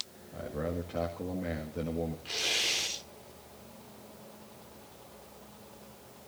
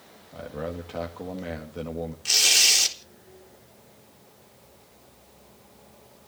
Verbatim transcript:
I'd rather tackle a man than a woman.